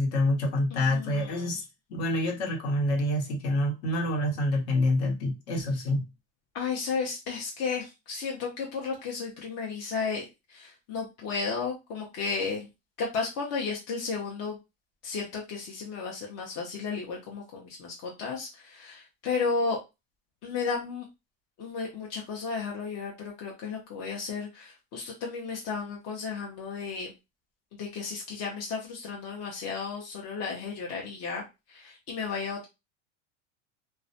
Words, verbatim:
necesitar mucho contacto y a veces, bueno, yo te recomendaría así que no, no lo vuelvas tan dependiente a ti, eso sí. Ay, ¿sabes? Es que siento que por lo que soy primeriza, eh, no puedo, como que capaz cuando ya esté el segundo, siento que sí se me va a hacer más fácil, al igual como con mis mascotas, pero me da mu- mu- mucha cosa dejarlo llorar, pero creo que es lo que voy a hacer. Justo también me estaban aconsejando de, de que si es que ya me está frustrando demasiado, solo la deje llorar y ya, y me vaya